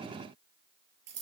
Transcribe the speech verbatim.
(no speech)